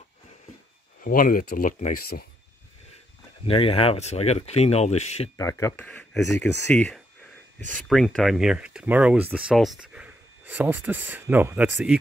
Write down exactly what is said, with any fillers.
I wanted it to look nice, so and there you have it. So I got to clean all this shit back up. As you can see, it's springtime here. Tomorrow is the solst solstice. No, that's the